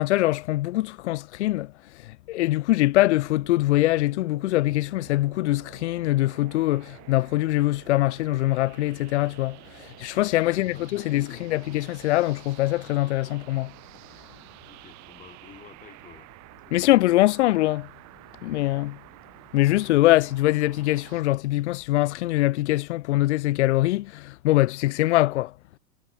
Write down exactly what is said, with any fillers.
Enfin, tu vois, genre, je prends beaucoup de trucs en screen. Et du coup, j'ai pas de photos de voyage et tout, beaucoup sur l'application, mais ça a beaucoup de screens, de photos euh, d'un produit que j'ai vu au supermarché dont je veux me rappeler, et cetera. Tu vois. Je pense que la moitié de mes photos, c'est des screens d'applications, et cetera. Donc je trouve pas ça très intéressant pour moi. Mais si, on peut jouer ensemble, hein. Mais, euh, mais juste, euh, voilà, si tu vois des applications, genre typiquement, si tu vois un screen d'une application pour noter ses calories, bon, bah tu sais que c'est moi, quoi.